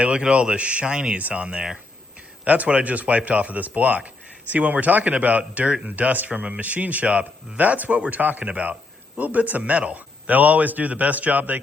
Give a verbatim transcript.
Hey, look at all the shinies on there. That's what I just wiped off of this block. See, when we're talking about dirt and dust from a machine shop, that's what we're talking about. Little bits of metal. They'll always do the best job they